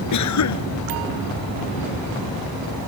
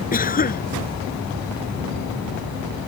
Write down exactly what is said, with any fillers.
(no speech)